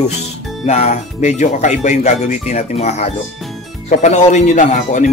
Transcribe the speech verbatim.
na medyo kakaiba yung gagamitin natin mga halo. So panoorin nyo lang ha kung ano